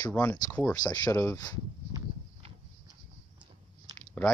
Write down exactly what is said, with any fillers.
to run its course. I should have